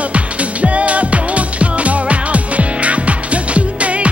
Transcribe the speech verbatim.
(no speech)